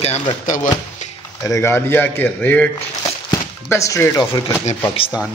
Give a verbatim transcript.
cam रखता हुआ Regalia के रेट बेस्ट रेट ऑफर करते हैं पाकिस्तान